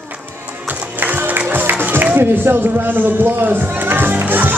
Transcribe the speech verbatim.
Give yourselves a round of applause.